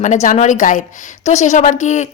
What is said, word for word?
মানে জানুয়ারি গায়েব। তো সেসব আর কি